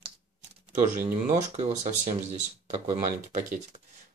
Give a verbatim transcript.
Тоже немножко его совсем здесь. Такой маленький пакетик.